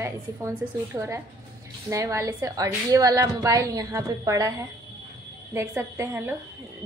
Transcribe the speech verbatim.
इसी फ़ोन से शूट हो रहा है नए वाले से। और ये वाला मोबाइल यहाँ पे पड़ा है, देख सकते हैं लोग।